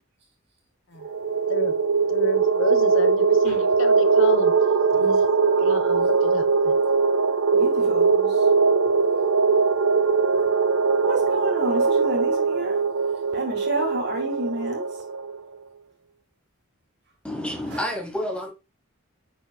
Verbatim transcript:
Uh, they're they're roses I've never seen. I forgot what they call them. This, yeah, I'll look it up. But Mythos. What's going on? Is such a Lisa here? And Michelle, how are you, humans? I am well. I'm